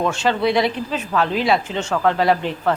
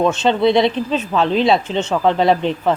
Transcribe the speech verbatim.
বর্ষার ওয়েদারে কিন্তু বেশ ভালোই লাগছিল সকালবেলা ব্রেকফাস্ট।